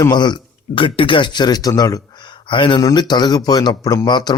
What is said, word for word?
మన గట్టిగా హెచ్చరిస్తున్నాడు. ఆయన నుండి తొలగిపోయినప్పుడు మాత్రం